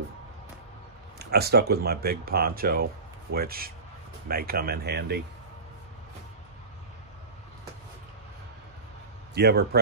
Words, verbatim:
I stuck with my big poncho, which may come in handy. You ever press